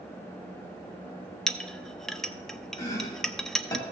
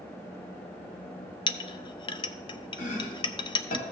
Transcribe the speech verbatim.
(no speech)